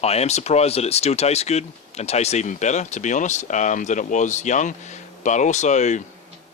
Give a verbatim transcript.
I am surprised that it still tastes good and tastes even better, to be honest, um, than it was young. But also,